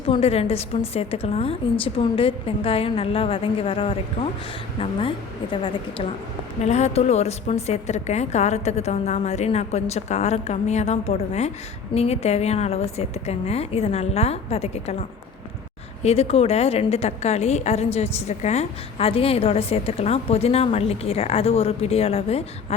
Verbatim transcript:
பூண்டு ரெண்டு ஸ்பூன் சேர்த்துக்கலாம். இஞ்சி பூண்டு வெங்காயம் நல்லா வதங்கி வர வரைக்கும் நம்ம இதை வதக்கிக்கலாம். மிளகாத்தூள் ஒரு ஸ்பூன் சேர்த்துருக்கேன். காரத்துக்கு தகுந்த மாதிரி நான் கொஞ்சம் காரம் கம்மியாக தான் போடுவேன். நீங்கள் தேவையான அளவு சேர்த்துக்கங்க. இதை நல்லா வதக்கிக்கலாம். இது கூட ரெண்டு தக்காளி அரிஞ்சு வச்சுருக்கேன், அதையும் இதோட சேர்த்துக்கலாம். புதினா மல்லிக்கீரை அது ஒரு பிடி அளவு